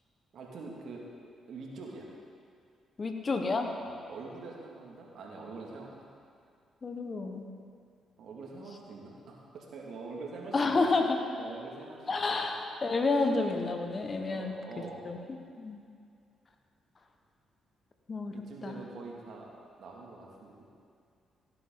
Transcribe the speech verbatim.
하여튼 그 위쪽이야. 위쪽이야? 얼굴에 생각한다? 아니야, 얼굴에 생각. 어려워. 얼굴에 생각할 수도 있나? 얼굴에 생각할 수도 있나? 애매한 점이 있나 보네. 애매한 그림. 뭐 어렵다. 거의 다 나온 것 같은데.